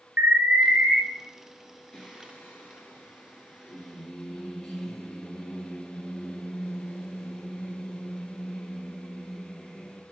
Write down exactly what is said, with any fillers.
(no speech)